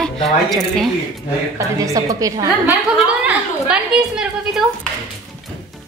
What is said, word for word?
चलते हैं, सबको पेट हाँ मेरे को भी दो ना, वन पीस मेरे को भी दो।